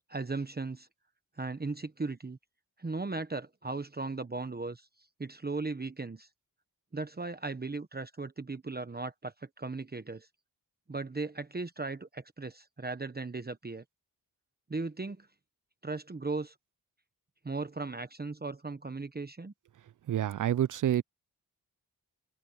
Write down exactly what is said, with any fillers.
assumptions, and insecurity. No matter how strong the bond was, it slowly weakens. That's why I believe trustworthy people are not perfect communicators, but they at least try to express rather than disappear. Do you think trust grows more from actions or from communication? Yeah, I would say